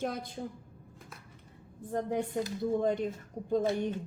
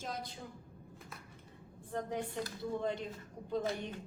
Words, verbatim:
тячу за десять доларів. Купила їх